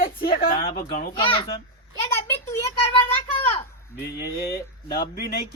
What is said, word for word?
છે તારા પર ઘણું કામ છે એ ડબ્બી તું એ કરવા રાખવ બે એ ડબ્બી નહીં